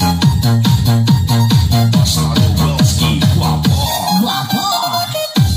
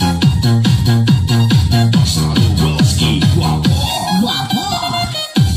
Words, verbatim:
(no speech)